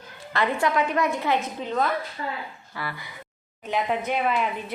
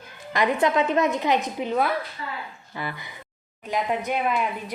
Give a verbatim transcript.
आधी चपाती भाजी खायची पिलवा. हां आता जेवाय आधी